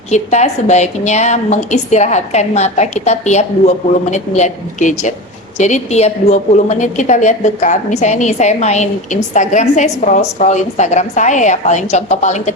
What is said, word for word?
kita sebaiknya mengistirahatkan mata kita tiap dua puluh menit melihat gadget. Jadi tiap dua puluh menit kita lihat dekat, misalnya nih saya main Instagram, saya scroll-scroll Instagram saya ya, paling contoh paling kecil